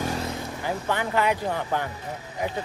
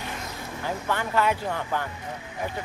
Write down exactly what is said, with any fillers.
हम पान खाए छो, हाँ पान।